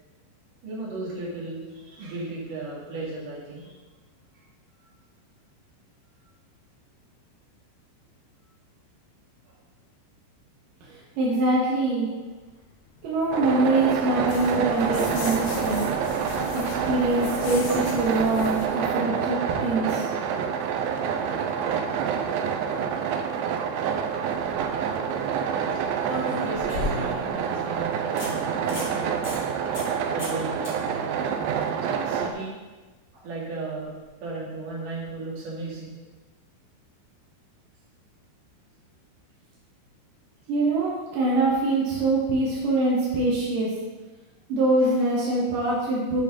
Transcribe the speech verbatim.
You know those little guilty uh, pleasures, I think. Exactly. You know, memories matter when misunderstood. Experience stays with you long after the trip ends. Uh, yes, yes, uh, that's about uh, travel in a city like uh, Toronto. One Vancouver looks amazing. You know, Canada feels so peaceful and spacious. Those national parks with